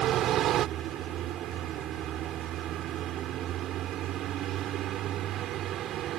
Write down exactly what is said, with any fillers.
(no speech)